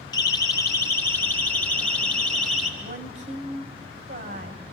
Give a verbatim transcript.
One king.